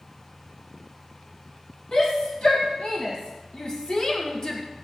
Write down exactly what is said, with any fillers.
Mister Enos, you seem to be...